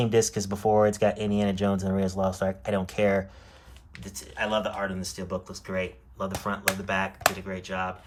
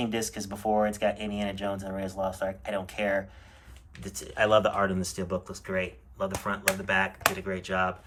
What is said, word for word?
This because before it's got Indiana Jones and the Raiders of the Lost Ark. I don't care. It's, I love the art on the Steelbook. Looks great. Love the front, love the back. Did a great job.